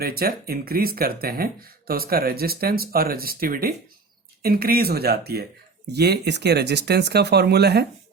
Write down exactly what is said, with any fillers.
Temperature increase करते हैं तो उसका रेजिस्टेंस और रेजिस्टिविटी इंक्रीज हो जाती है। ये इसके रेजिस्टेंस का फॉर्मूला है।